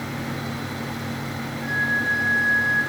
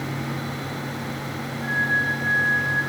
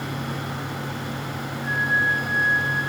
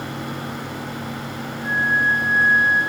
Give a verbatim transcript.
(no speech)